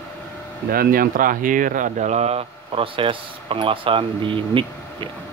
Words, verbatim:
Dan yang terakhir adalah proses pengelasan di mic ya.